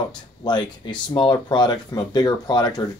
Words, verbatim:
like a smaller product from a bigger product, or